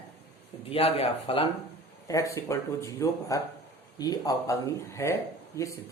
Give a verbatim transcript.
दिया गया फलन x इक्वल टू जीरो पर ई अवकलनीय है, ये सिद्ध